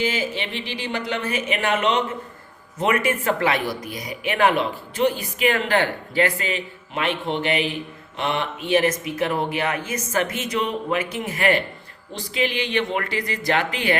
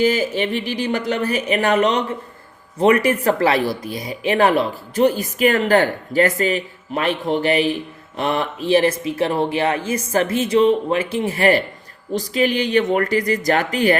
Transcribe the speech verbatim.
ये A V D D मतलब है एनालॉग वोल्टेज सप्लाई होती है, एनालॉग, जो इसके अंदर जैसे माइक हो गई, ईयर स्पीकर हो गया, ये सभी जो वर्किंग है उसके लिए ये वोल्टेज जाती है